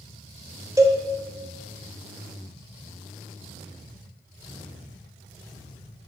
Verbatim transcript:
(no speech)